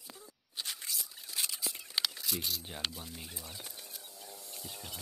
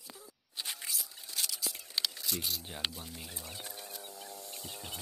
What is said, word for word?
देखिए जाल बांधने के बाद इस पे